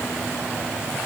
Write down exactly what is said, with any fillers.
(no speech)